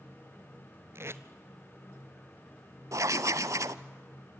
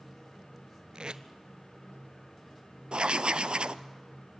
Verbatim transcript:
(no speech)